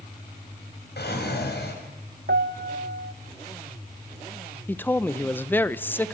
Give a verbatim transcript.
He told me he was very sick